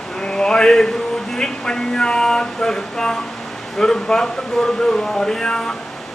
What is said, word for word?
ਵਾਹਿਗੁਰੂ ਜੀ ਪੰਜਾਂ ਤਖਤਾਂ ਗੁਰਬਤ ਗੁਰਦੁਆਰਿਆਂ